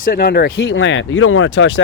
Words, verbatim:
sitting under a heat lamp. You don't want to touch that.